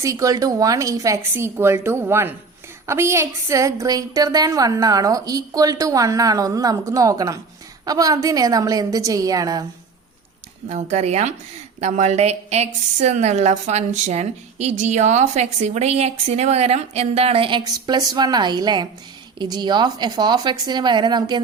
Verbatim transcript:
equal to one if x equal to one. അപ്പോൾ ഈ x greater than one ആണോ equal to one ആണോ എന്ന് നമുക്ക് നോക്കണം. അപ്പോൾ അതിനെ നമ്മൾ എന്ത് ചെയ്യാണ്? നമുക്കറിയാം നമ്മളുടെ x എന്നുള്ള ഫംഗ്ഷൻ ഈ g of x, ഇവിടെ ഈ xന് പകരം എന്താണ് x plus one ആയി അല്ലേ? ഈ g of f of xന് പകരം നമുക്ക്